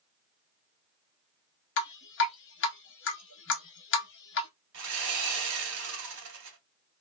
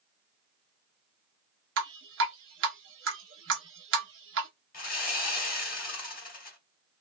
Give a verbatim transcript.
(no speech)